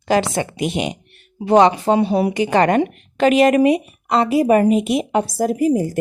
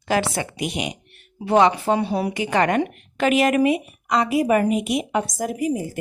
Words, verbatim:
कर सकती है। वर्क फ्रॉम होम के कारण करियर में आगे बढ़ने के अवसर भी मिलते